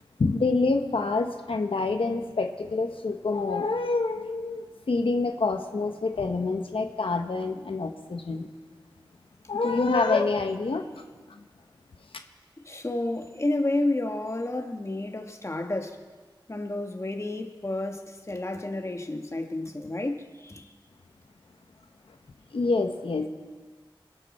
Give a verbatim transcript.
They lived fast and died in spectacular supermode, seeding the cosmos with elements like carbon and oxygen. Do you have any idea? So, in a way, we all are made of stardust from those very first stellar generations, I think so, right? Yes, yes.